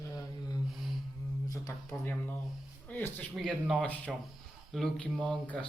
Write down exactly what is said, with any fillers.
że tak powiem, no, jesteśmy jednością. Luki Monka.